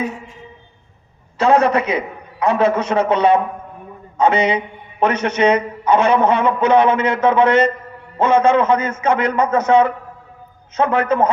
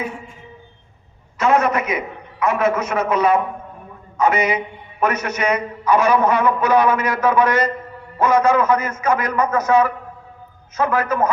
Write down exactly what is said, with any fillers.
জানাজা থেকে আমরা ঘোষণা করলাম। আমি পরিশেষে আবারও মহান রব্বুল আলামিনের দরবারে ওলাদারুল হাদিস কামিল মাদ্রাসার সম্মানিত